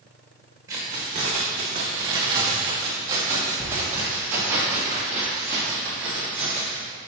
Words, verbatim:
(no speech)